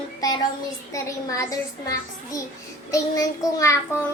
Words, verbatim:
Pero Mystery Mother's Max D, tingnan ko nga kung